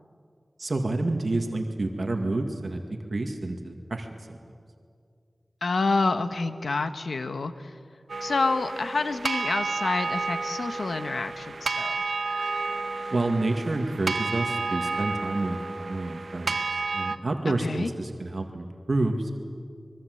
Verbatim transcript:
So, vitamin D is linked to better moods and a decrease in depression symptoms. Oh, okay, got you. So, how does being outside affect social interactions, though? While nature encourages us to spend time with family and friends, and outdoor Okay. spaces can help improve sleep.